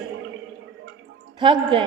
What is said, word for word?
थक गए।